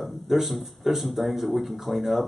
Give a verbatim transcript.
There's some there's some things that we can clean up.